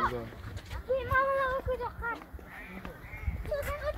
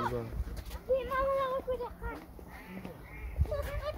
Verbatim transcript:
Di mama aku jokan.